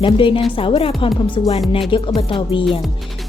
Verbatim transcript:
นำโดยนางสาววราพรพรหมสุวรรณนายกอบต.เวียง